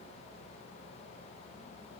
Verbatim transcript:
(no speech)